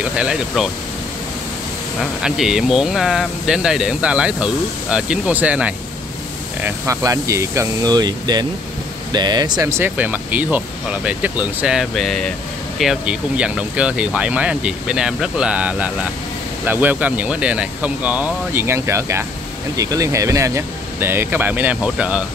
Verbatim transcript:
có thể lấy được rồi. Đó, anh chị muốn đến đây để chúng ta lái thử uh, chính con xe này, à, hoặc là anh chị cần người đến để xem xét về mặt kỹ thuật hoặc là về chất lượng xe, về keo chỉ khung dàn động cơ thì thoải mái anh chị. Bên em rất là là là là welcome những vấn đề này, không có gì ngăn trở cả. Anh chị cứ liên hệ bên em nhé để các bạn bên em hỗ trợ